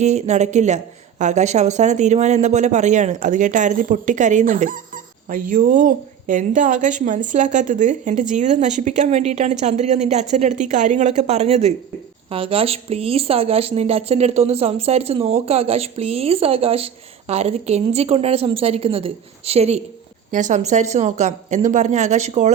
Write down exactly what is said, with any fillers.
നടക്കില്ല. ആകാശ് അവസാന തീരുമാനം എന്ന പോലെ പറയാണ്. അത് കേട്ട് ആരതി പൊട്ടിക്കരയുന്നുണ്ട്. അയ്യോ, എന്താ ആകാശ് മനസ്സിലാക്കാത്തത്? എൻ്റെ ജീവിതം നശിപ്പിക്കാൻ വേണ്ടിയിട്ടാണ് ചന്ദ്രിക നിൻ്റെ അച്ഛൻ്റെ അടുത്ത് ഈ കാര്യങ്ങളൊക്കെ പറഞ്ഞത്. ആകാശ് പ്ലീസ് ആകാശ്, നിൻ്റെ അച്ഛൻ്റെ അടുത്തൊന്ന് സംസാരിച്ച് നോക്ക് ആകാശ്, പ്ലീസ് ആകാശ്. ആരതി കെഞ്ചിക്കൊണ്ടാണ് സംസാരിക്കുന്നത്. ശരി, ഞാൻ സംസാരിച്ച് നോക്കാം എന്നും പറഞ്ഞ് ആകാശ് കോൾ